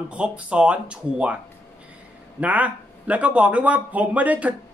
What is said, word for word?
ครบซ้อนชัวร์นะแล้วก็บอกด้วยว่าผมไม่ได้